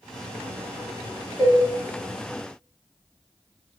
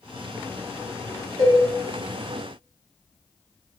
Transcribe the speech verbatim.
(no speech)